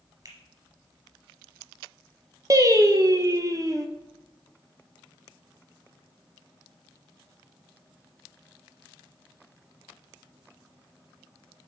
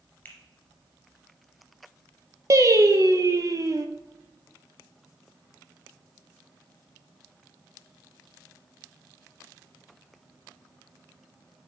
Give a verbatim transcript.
(no speech)